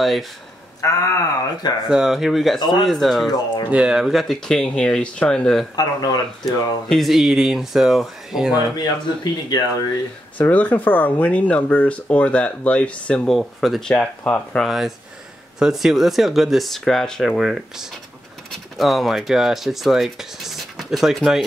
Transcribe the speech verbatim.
life. Ah, okay. So here we got three oh, of those. Yeah, we got the king here. He's trying to. I don't know what to do. He's eating, so you oh, know. Me, I'm the peanut gallery. So we're looking for our winning numbers or that life symbol for the jackpot prize. So let's see. Let's see how good this scratcher works. Oh my gosh, it's like it's like night.